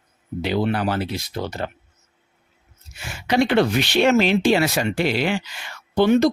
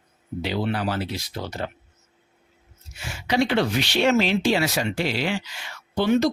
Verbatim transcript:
దేవుని నామానికి స్తోత్రం. కానీ ఇక్కడ విషయం ఏంటి అనేసి అంటే, పొందు